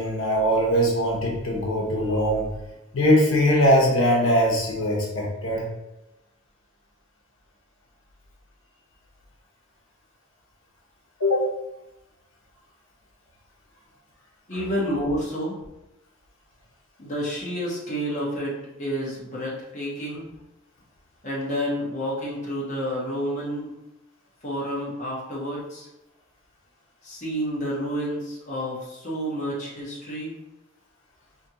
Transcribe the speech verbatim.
I always wanted to go to Rome. Did it feel as grand as you expected? Even more so, the sheer scale of it is breathtaking. And then walking through the Roman Forum afterwards, seeing the ruins of so much history,